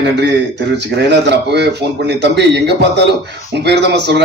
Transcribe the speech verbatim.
நன்றி தெரிவிச்சுக்கிறேன். ஏன்னா அப்பவே போன் பண்ணி, தம்பி எங்க பார்த்தாலும் உன் பேர் தான் சொல்றேன்